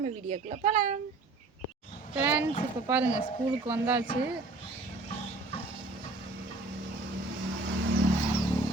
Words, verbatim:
நம்ம வீடியோக்குள்ள போகலாம். ஃப்ரெண்ட்ஸ் இப்போ பாருங்கள் ஸ்கூலுக்கு வந்தாச்சு.